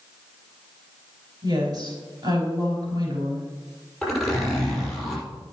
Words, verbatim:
Yes, I will lock my door.